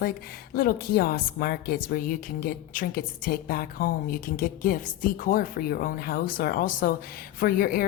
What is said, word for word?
like little kiosk markets where you can get trinkets to take back home. You can get gifts, decor for your own house, or also for your area.